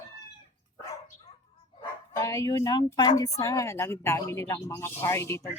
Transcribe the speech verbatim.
Tayo ng pandesal. Ang dami nilang mga car dito.